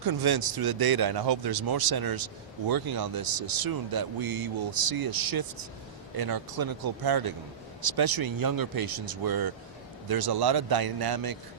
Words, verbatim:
Convinced through the data, and I hope there's more centers working on this soon, that we will see a shift in our clinical paradigm, especially in younger patients where there's a lot of dynamic